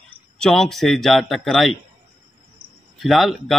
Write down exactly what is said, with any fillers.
चौक से जा टकराई। फिलहाल